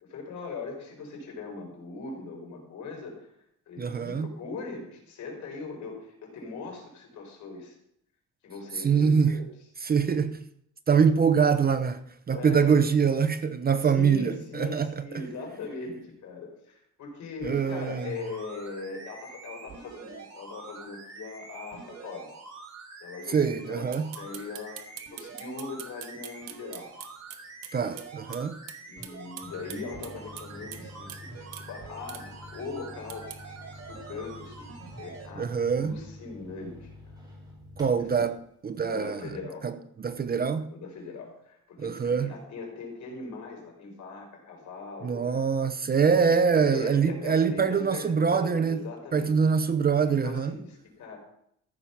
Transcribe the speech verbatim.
Eu falei para ela, olha, a hora que se você tiver uma dúvida, alguma coisa, eh, me Aham. procure, a gente senta aí, eu, eu, eu te mostro situações que vão ser Sim, interessantes. você estava empolgado lá na na Aham. pedagogia lá na Sim, família. sim, sim, exatamente, cara. Porque, cara, Ai. é, ela, tá, ela tava fazendo, ela tava fazendo aqui a, a católica. Ela já Sei, seguiu, aham. daí ela conseguiu entrar ali na liberal. Tá, aham. E daí ela estava reclamando assim que, tipo, ah, o local do campus é Aham. alucinante, cara. Qual? O da o da O da Federal, ca da federal? o da Federal. Porque tem, Aham. tem, tem, tem animais lá, tem vaca, cavalo, Nossa, é, é, é ali é ali aquela, perto do nosso é, brother, né, perto do exatamente. nosso brother, Então, assim, aham. diz que, cara,